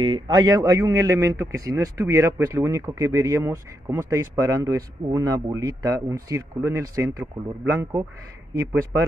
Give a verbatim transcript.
Eh, hay, hay un elemento que si no estuviera, pues lo único que veríamos como está disparando es una bolita, un círculo en el centro color blanco, y pues para